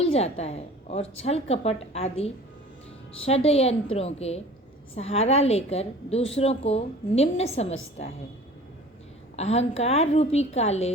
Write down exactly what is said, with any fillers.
मिल जाता है और छल कपट आदि षड्यंत्रों के सहारा लेकर दूसरों को निम्न समझता है। अहंकार रूपी काले